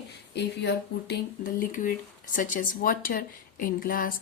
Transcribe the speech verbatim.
if you are putting the liquid such as water in glass,